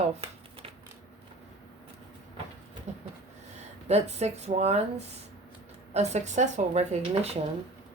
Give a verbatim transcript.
Oh. That's six wands. A successful recognition.